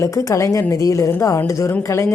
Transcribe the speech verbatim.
கலைஞர் நிதியிலிருந்து ஆண்டுதோறும் கலைஞர்